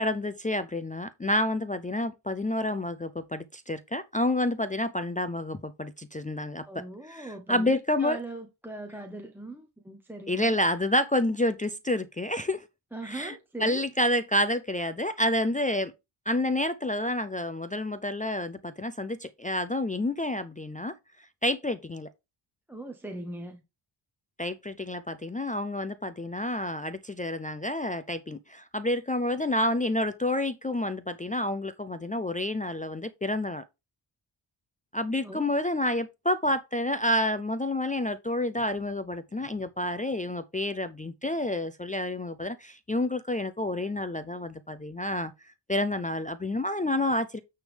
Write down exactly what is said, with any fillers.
நடந்துச்சு அப்டின்னா, நான் வந்து பார்த்தீங்கன்னா, பதினொராம் வகுப்பு படிச்சுட்டு இருக்கேன். அவங்க வந்து பார்த்தீங்கன்னா, பன்னெண்டாம் வகுப்பு படிச்சுட்டு இருந்தாங்க ஓ! அப்ப. அப்டி பள்ளி இருக்கும்போ கால க காதல். ம். ம். இல்ல, சரிங்க. இல்ல. அதுதான் கொஞ்சம் ட்விஸ்ட் இருக்கு. ஆஹா. சரி. பள்ளி காதல், காதல் கிடையாது. அது வந்து அந்த நேரத்தில தான் நாங்க முதல் முதல்ல வந்து பார்த்தீங்கன்னா சந்திச்சோம். அதுவும் எங்க அப்டின்னா, டைப் ரைட்டிங்ல. ஓ! சரிங்க. டைப் ரைட்டிங்ல பார்த்தீங்கன்னா, அவங்க வந்து பார்த்தீங்கன்னா, அடிச்சுட்டு இருந்தாங்க டைப்பிங். அப்டி இருக்கும்பொழுது நான் வந்து என்னோட தோழிக்கும் வந்து பார்த்தீங்கன்னா, அவங்களுக்கும் பார்த்தீங்கன்னா, ஒரே நாள்ல வந்து பிறந்த நாள். அப்டி ஓ! இருக்கும்பொழுது நான் எப்ப பார்த்தேன்னா, அ முதல் முதல்ல என்னோட தோழி தான் அறிமுகப்படுத்தினா, "இங்க பாரு இவங்க பேரு" அப்டின்ட்டு சொல்லி அறிமுகப்படுத்தினா, இவங்களுக்கும் எனக்கும் ஒரே நாள்ல தான் வந்து பார்த்தீங்கன்னா, பிறந்த நாள் அப்டின்னும் போது நானும் ஆச்சரிய